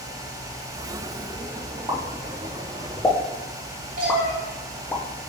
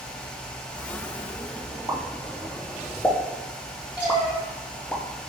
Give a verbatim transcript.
(no speech)